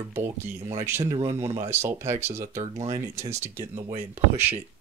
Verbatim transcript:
bulky, and when I tend to run one of my assault packs as a third line, it tends to get in the way and push it